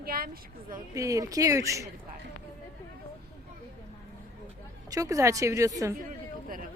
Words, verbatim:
Gelmiş kızım. Bir, iki, üç. Çok güzel çeviriyorsun.